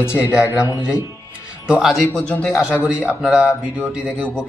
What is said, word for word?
এই ডায়াগ্রাম অনুযায়ী। তো আজ এই পর্যন্তই, আশা করি আপনারা ভিডিওটি দেখে উপকৃত